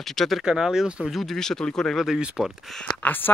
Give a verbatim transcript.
Znači četiri kanala, jednostavno ljudi više toliko ne gledaju e-sport. A